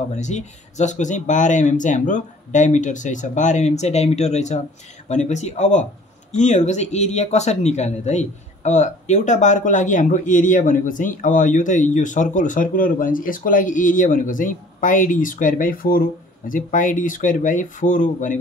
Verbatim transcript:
भनेपछि जसको चाहिँ बाह्र एमएम चाहिँ हाम्रो डायमिटर रहेछ, बाह्र एमएम चाहिँ डायमिटर रहेछ भनेपछि अब यिनीहरूको चाहिँ एरिया कसरी निकाल्ने त है। अब एउटा बारको लागि हाम्रो एरिया भनेको चाहिँ अब यो त यो सर्कल सर्कुलर भने चाहिँ यसको लागि एरिया भनेको चाहिँ पाई डी स्क्वायर बाई फोर हो, भने चाहिँ पाई डी स्क्वायर बाई फोर हो भनेको